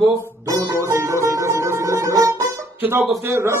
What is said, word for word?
Go, do, do, si, do, si, do, si, do, si, do, si, do. Get out of there,